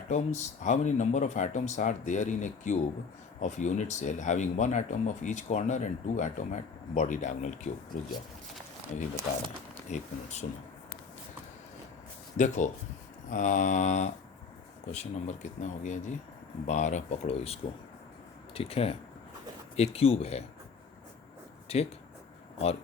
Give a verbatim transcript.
atoms, how many number of atoms are there in a cube of unit cell having one atom of each corner and two atom at body diagonal cube? रुक जाओ, मैं भी बता रहा हूँ, एक minute सुनो. देखो क्वेश्चन नंबर कितना हो गया जी? बारह पकड़ो इसको, ठीक है. एक क्यूब है, ठीक, और